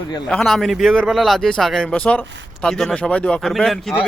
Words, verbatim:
এখন আমিনি বিয়ে করবে লাজিয়েছে আগামী বছর, তার জন্য সবাই দোয়া করবেন।